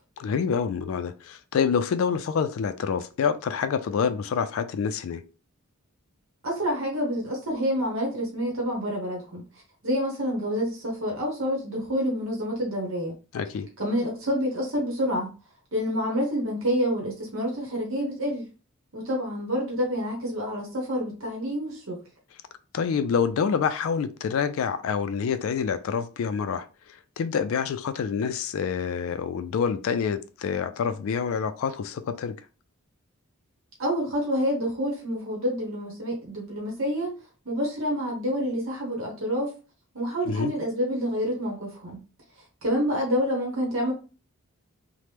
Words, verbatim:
غريب أوي الموضوع ده. طيب لو في دولة فقدت الاعتراف، إيه أكتر حاجة بتتغير بسرعة في حياة الناس هناك؟ أسرع حاجة بتتأثر هي المعاملات الرسمية طبعا برا بلدهم، زي مثلا جوازات السفر أو صعوبة الدخول للمنظمات الدولية. أكيد. كمان الاقتصاد بيتأثر بسرعة، لأن المعاملات البنكية والاستثمارات الخارجية بتقل، وطبعا برضو ده بينعكس بقى على السفر والتعليم والشغل. طيب لو الدولة بقى حاولت تراجع أو إن هي تعيد الاعتراف بيها مرة واحدة، تبدأ بإيه عشان خاطر الناس آه، والدول التانية تعترف بيها والعلاقات والثقة ترجع؟ أول خطوة هي الدخول في مفاوضات دبلوماسية دبلوماسية مباشرة مع الدول اللي سحبوا الاعتراف، ومحاولة حل مهم. الأسباب اللي غيرت موقفهم. كمان بقى الدولة ممكن تعمل